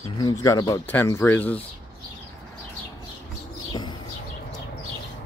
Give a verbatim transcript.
He's got about ten phrases.